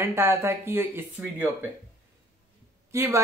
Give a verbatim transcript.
comment आया था कि इस वीडियो पे कि